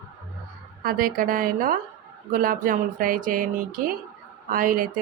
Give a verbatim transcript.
అదే కడాయిలో గులాబ్ జాములు ఫ్రై చేయనీకి ఆయిల్ అయితే